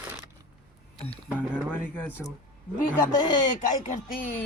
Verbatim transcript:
घरवाली का सव भी कहते काय करती